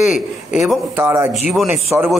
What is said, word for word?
এবং তারা জীবনের সর্ব